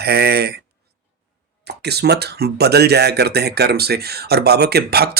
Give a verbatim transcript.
है। किस्मत बदल जाया करते हैं कर्म से, और बाबा के भक्त